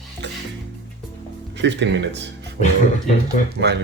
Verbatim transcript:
fifteen minutes for my